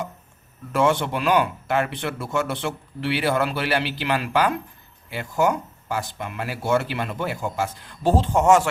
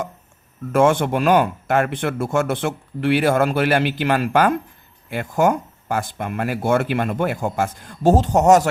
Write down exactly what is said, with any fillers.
দহ হ'ব ন তাৰ পিছত দুশ দহক দুইৰে হৰণ কৰিলে আমি কিমান পাম এশ পাঁচ পাম মানে গড় কিমান হ'ব এশ পাঁচ বহুত সহজ